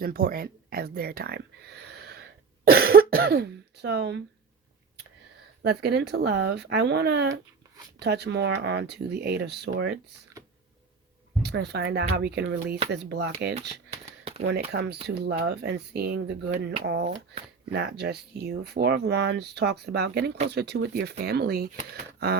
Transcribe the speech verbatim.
important as their time. So let's get into love. I want to touch more onto the Eight of Swords and find out how we can release this blockage when it comes to love and seeing the good in all, not just you. Four of Wands talks about getting closer to with your family, um,